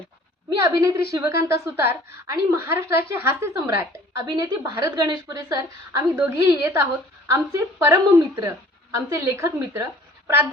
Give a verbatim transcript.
मी अभिनेत्री शिवकांता सुतार आणि महाराष्ट्राचे हास्य सम्राट अभिनेते भारत गणेशपुरे सर आम्ही दोघेही येत आहोत. आमचे परम मित्र, आमचे लेखक मित्र प्रा